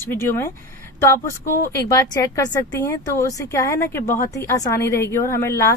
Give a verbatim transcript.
Video में, तो आप उसको एक बार चेक कर सकती हैं। तो उससे क्या है ना कि बहुत ही आसानी रहेगी और हमें लास्ट